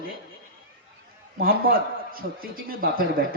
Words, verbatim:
মোহাম্মদ সত্যি তুমি বাপের বেটা?